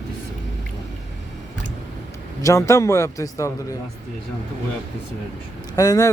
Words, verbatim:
Canta mı boya abdesti aldırıyor? Lastiğe, janta boya abdesti vermiş. Hani nerede?